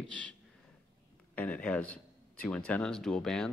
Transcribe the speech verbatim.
and it has two antennas, dual band.